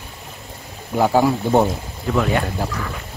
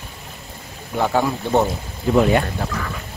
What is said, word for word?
belakang jebol. Jebol ya. Redap.